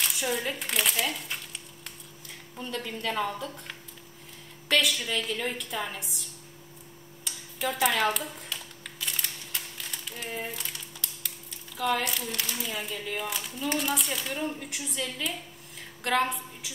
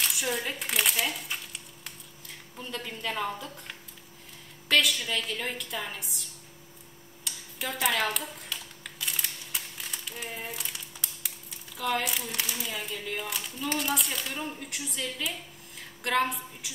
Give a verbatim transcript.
Şöyle künefe. Bunu da BİM'den aldık. beş liraya geliyor iki tanesi. dört tane aldık. Ee, gayet uygun ya geliyor. Bunu nasıl yapıyorum? üç yüz elli gram